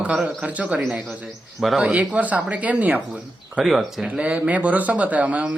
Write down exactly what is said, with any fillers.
ખર્ચો કરી નાખ્યો છે, બરાબર. એક વર્ષ આપણે કેમ નહીં આપવું? ખરી વાત છે. એટલે મેં ભરોસો બતાવ્યો.